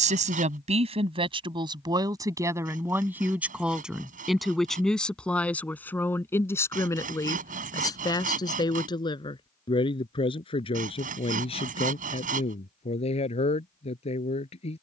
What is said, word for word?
consisted of beef and vegetables boiled together in one huge cauldron, into which new supplies were thrown indiscriminately as fast as they were delivered. Ready the present for Joseph when he should come at noon, for they had heard that they were to eat